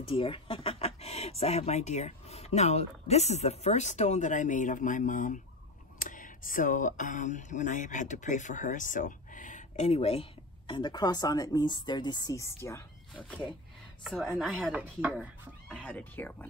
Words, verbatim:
deer. So I have my deer. Now, this is the first stone that I made of my mom. So um, when I had to pray for her. So anyway, and the cross on it means they're deceased. Yeah. Okay. So, and I had it here. I had it here when